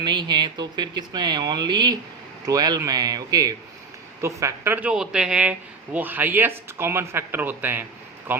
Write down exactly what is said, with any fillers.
नहीं है तो फिर किस में है, ओनली ट्वेल्व में है। ओके, तो फैक्टर जो होते हैं वो हाईएस्ट कॉमन फैक्टर होते हैं।